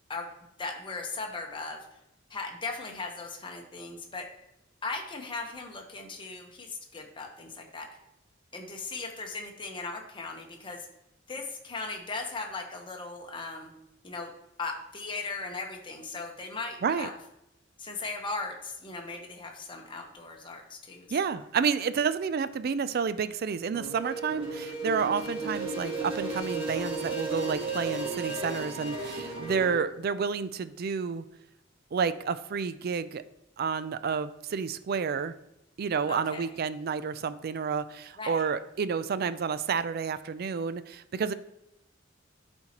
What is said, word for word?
are that we're a suburb of ha- definitely has those kind of things. But I can have him look into. He's good about things like that, and to see if there's anything in our county because this county does have like a little, um, you know, uh, theater and everything. So they might Right. have, since they have arts, you know, maybe they have some outdoors arts too. Yeah. So I mean, it doesn't even have to be necessarily big cities. In the summertime, there are oftentimes like up and coming bands that will go like play in city centers and they're they're willing to do like a free gig on a city square, you know, on a okay, weekend night or something or a right. or you know, sometimes on a Saturday afternoon because